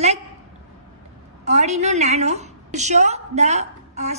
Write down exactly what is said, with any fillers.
like Arduino Nano to show the